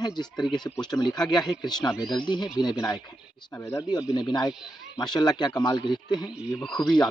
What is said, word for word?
है। जिस तरीके से पोस्टर में लिखा गया है, कृष्णा बेदर्दी है, विनय विनायक है। कृष्णा बेदर्दी और विनय विनायक माशाल्लाह क्या कमाल के दिखते हैं, ये बखूबी